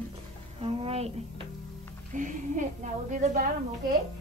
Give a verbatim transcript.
All right. Now we'll do the bottom, okay?